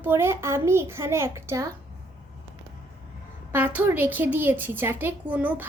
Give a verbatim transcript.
পরে আমি এখানে একটা পাথর রেখে দিয়েছি যাতে কোনো